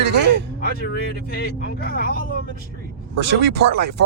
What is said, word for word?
Again? I just read the page. Oh God, all of them in the street. Bro, should we park like